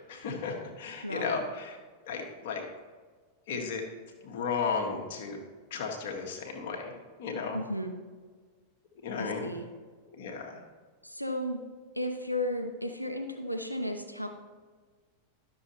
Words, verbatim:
You know, like like, is it wrong to trust her the same way, you know? You know what I I mean? Yeah.